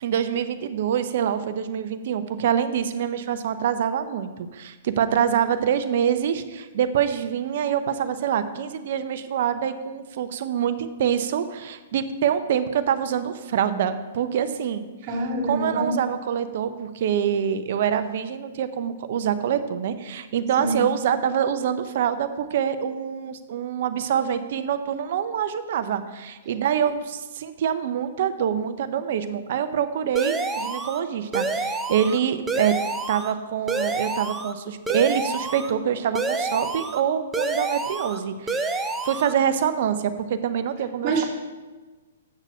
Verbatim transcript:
em dois mil e vinte e dois, sei lá, ou foi dois mil e vinte e um, porque além disso, minha menstruação atrasava muito. Tipo, atrasava três meses, depois vinha e eu passava, sei lá, quinze dias menstruada e com um fluxo muito intenso de ter um tempo que eu tava usando fralda. Porque assim, como eu não usava coletor, porque eu era virgem, não tinha como usar coletor, né? Então, assim, eu usava, tava usando fralda porque um um absorvente noturno não ajudava. E daí eu sentia muita dor, muita dor mesmo. Aí eu procurei um ginecologista. Ele é, tava com, eu tava com suspe... ele suspeitou que eu estava com S O P ou com endometriose. Fui fazer ressonância, porque também não tinha como. Mas